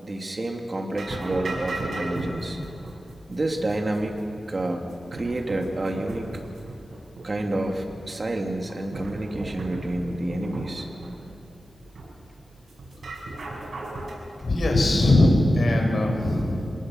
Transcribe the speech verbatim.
the same complex world of intelligence. This dynamic uh, created a unique kind of silence and communication between the enemies. Yes, and uh,